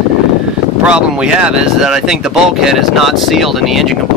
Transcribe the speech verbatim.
The problem we have is that I think the bulkhead is not sealed in the engine compartment.